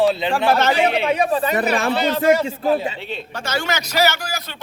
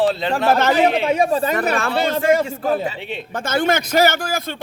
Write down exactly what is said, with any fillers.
लड़ना बताइए बताइए बताइए रामपुर से किसको बताइए मैं अक्षय यादव या